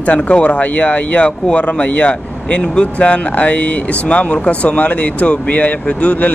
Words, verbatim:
tan ka warhaya ayaa ku waramaya in Puntland ay ismaamulka Soomaalida Itoobiya ay xuduud